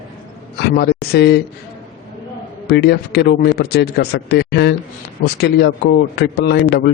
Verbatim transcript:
हमारे से पीडीएफ के रूप में परचेज कर सकते हैं। उसके लिए आपको ट्रिपल नाइन डबल